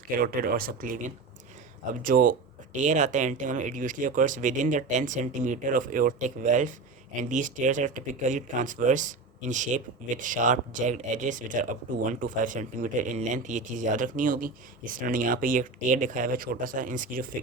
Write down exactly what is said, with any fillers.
Carotid और subclavian. अब जो टेयर आता है एंटियम में, it usually occurs within the ten centimeter of aortic valve and these tears are typically transverse in shape with sharp jagged edges which are up to one to five centimeter in length। ये चीज़ याद रखनी होगी। इस तरह यहाँ पे ये टेयर दिखाया हुआ है छोटा सा, इसकी जो